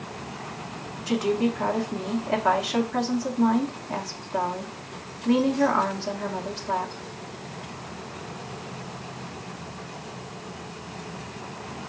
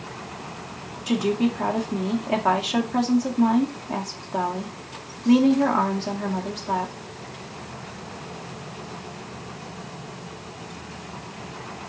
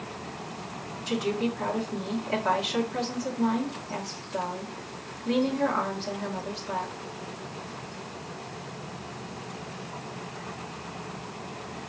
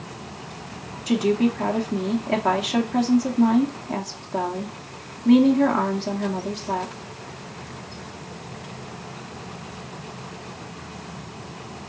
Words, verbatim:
"Should you be proud of me, if I showed presence of mind?" asked Dolly, leaning her arms on her mother's lap.